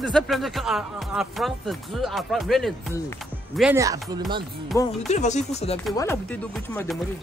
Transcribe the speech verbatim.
C'est plein de cas en France, dur, en France, rien n'est dur. Rien n'est absolument dur. Bon, de toute façon, il faut s'adapter. Voilà la bouteille d'eau que tu m'as demandé.